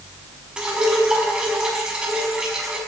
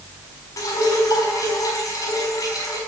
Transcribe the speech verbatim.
(no speech)